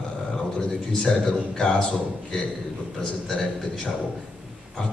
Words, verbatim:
l'autorità giudiziaria per un caso che presenterebbe, diciamo,